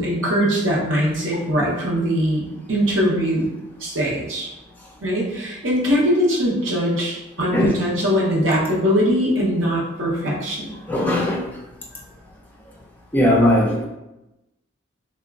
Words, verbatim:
encourage that mindset right from the interview stage, right? And candidates should judge on potential and adaptability and not perfection. Yeah, my